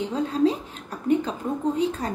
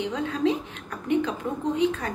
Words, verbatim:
केवल हमें अपने कपड़ों को ही खाना